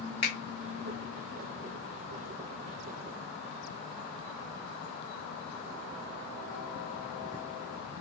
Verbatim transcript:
(no speech)